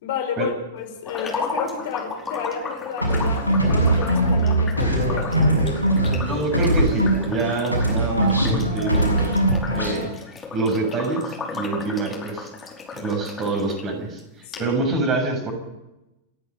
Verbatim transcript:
Vale, bueno, Pero, pues eh, espero que te, vaya te vaya bien en la vida, que te vaya bien hasta allá mientras yo creo que sí, ya nada más eh, los detalles y ultimar pues, los, todos los planes. Pero muchas gracias por